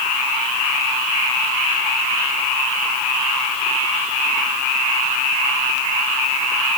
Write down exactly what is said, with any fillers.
(no speech)